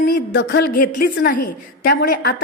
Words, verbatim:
दखल घेतलीच नाही, त्यामुळे आता